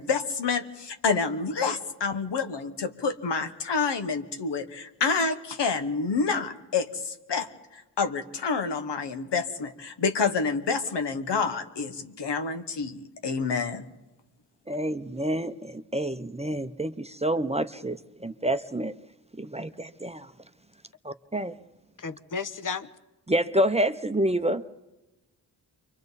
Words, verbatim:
investment, and unless I'm willing to put my time into it, I cannot expect a return on my investment, because an investment in God is guaranteed. Amen. Amen and amen. Thank you so much for this investment. You write that down. Okay. Mister Dunn? Yes, go ahead, Sister Neva.